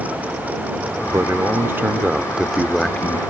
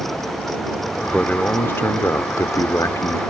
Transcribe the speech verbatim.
but it almost turns out to be lacking